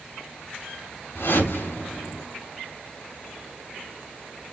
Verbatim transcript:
(no speech)